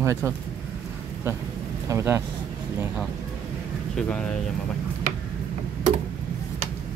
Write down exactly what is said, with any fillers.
快车，站，台北站，时间号，去关了眼毛呗。